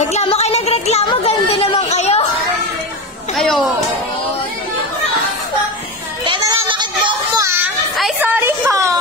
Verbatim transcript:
Reklamo kayo, nagreklamo, ganun din naman kayo. Ayo.